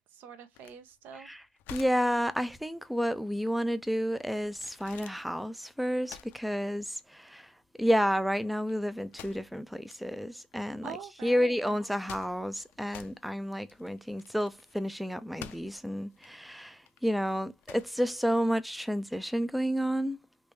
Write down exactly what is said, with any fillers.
sort of phase still? Yeah, I think what we want to do is find a house first because, yeah, right now we live in two different places. And like Oh, he already right. owns a house, and I'm like renting, still finishing up my lease. And, you know, it's just so much transition going on.